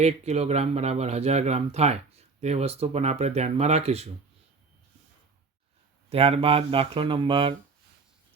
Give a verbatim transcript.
એક કિલોગ્રામ બરાબર હજાર ગ્રામ થાય તે વસ્તુ પણ આપણે ધ્યાનમાં રાખીશું. ત્યારબાદ દાખલો નંબર